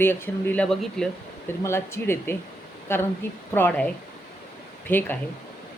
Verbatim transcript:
Reaction व्हिडिओला बघितलं तरी मला चीड येते, कारण ती फ्रॉड आहे, फेक आहे.